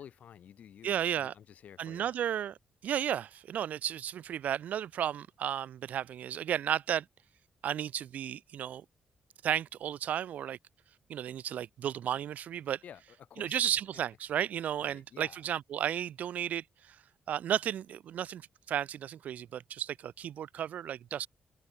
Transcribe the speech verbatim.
Totally fine. You do you. Yeah, I'm, yeah. I'm just here for you. Another yeah, yeah. No, and it's it's been pretty bad. Another problem um been having is, again, not that I need to be, you know, thanked all the time, or like, you know, they need to like build a monument for me, but Yeah, of you know, course. just a simple thanks, right? You know, Right. and like, for Yeah. example, I donated uh nothing, nothing fancy, nothing crazy, but just like a keyboard cover, like dust.